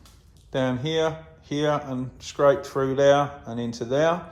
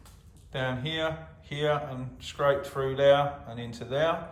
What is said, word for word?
down here, here, and scrape through there and into there.